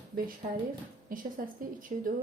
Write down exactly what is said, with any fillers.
beş hərf. Neçə səsdir? iki, dörd,